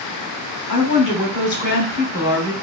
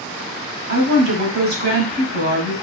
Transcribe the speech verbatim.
I wonder what those grand people are